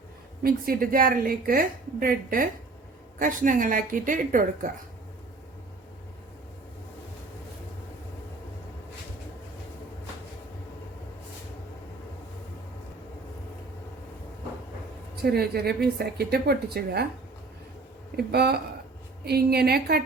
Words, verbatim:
മിക്സിയുടെ ജാറിലേക്ക് ബ്രെഡ് കഷ്ണങ്ങളാക്കിയിട്ട് ഇട്ട് കൊടുക്കുക. ചെറിയ ചെറിയ പീസാക്കിയിട്ട് പൊട്ടിച്ചിടുക. ഇപ്പോൾ ഇങ്ങനെ കട്ട്